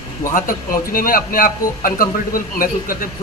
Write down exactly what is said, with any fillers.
वहाँ तक पहुँचने में अपने आप को अनकम्फर्टेबल महसूस करते हैं।